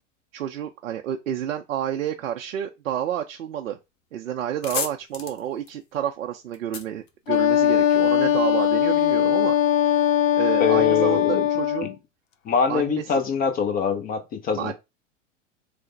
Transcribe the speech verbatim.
çocuk hani ezilen aileye karşı dava açılmalı. Ezilen aile dava açmalı ona. O iki taraf arasında görülme, görülmesi gerekiyor. Ona ne dava deniyor bilmiyorum ama e, ee, aynı zamanda çocuğun manevi annesi, tazminat olur abi. Maddi tazminat.